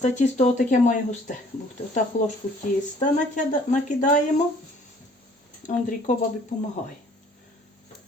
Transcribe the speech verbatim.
Це тісто таке має густе бути. Отак ложку тіста накидаємо. Андрійко бабі допомагає.